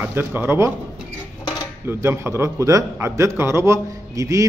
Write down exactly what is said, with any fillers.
عداد كهرباء اللي قدام حضراتكم ده عداد كهرباء جديد